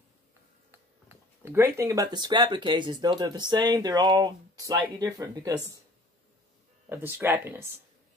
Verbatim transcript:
The great thing about the scrappliques is, though they're the same, they're all slightly different because of the scrappiness.